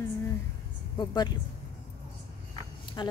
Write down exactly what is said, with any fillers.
బొబ్బర్లు